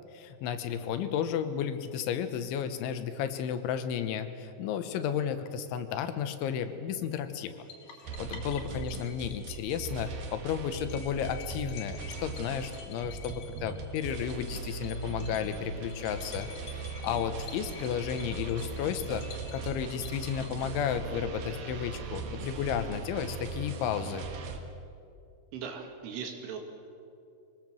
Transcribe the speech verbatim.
На телефоне тоже были какие-то советы сделать, знаешь, дыхательные упражнения, но все довольно как-то стандартно, что ли, без интерактива. Вот было бы, конечно, мне интересно попробовать что-то более активное, что-то, знаешь, ну, чтобы когда перерывы действительно помогали переключаться. А вот есть приложения или устройства, которые действительно помогают выработать привычку, вот регулярно делать такие паузы. Да, есть